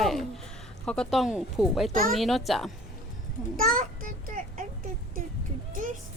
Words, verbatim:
เขาก็ต้องผูกไว้ตรงนี้เนาะจ้ะ